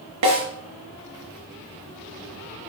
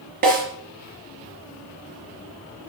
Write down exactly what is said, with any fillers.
(no speech)